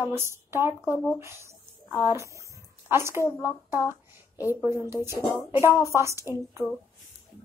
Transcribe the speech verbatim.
আমরা স্টার্ট করব। আর আজকের ব্লগটা এই পর্যন্তই ছিল, এটা আমার ফার্স্ট ইন্ট্রো।